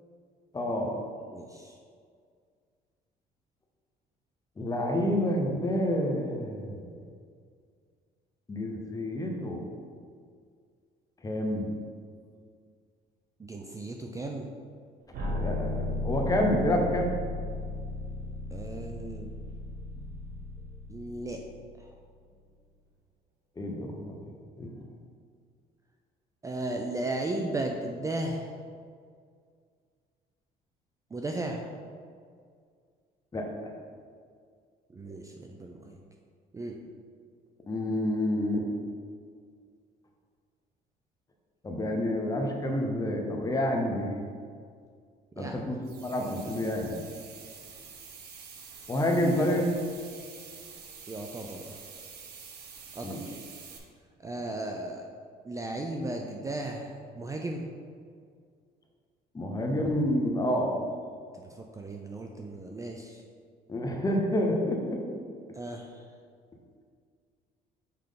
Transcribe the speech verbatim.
اه ماشي. لعيبك ده جنسيته كام؟ جنسيته كام؟ آه هو كام بيلعب كام؟ آه لا. ايه ده والله، ايه ده ايه ده؟ آه لعيبك ده مدافع. لا. مش لعيب مهاجم. مم. مم. طب يعني ما بيلعبش كام ازاي؟ طب ايه يعني دي؟ خط نص يعني الملعب قلت لي يعني مهاجم طيب. يعتبر اه اكتر. مم. آه لعيبك ده مهاجم. مهاجم اه. انت بتفكر ايه؟ ما انا قلت م- ماشي. اه